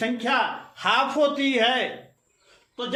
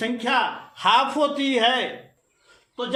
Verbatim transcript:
संख्या हाफ होती है